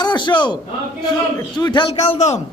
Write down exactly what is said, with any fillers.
বারোশো চুইঠাল কালদম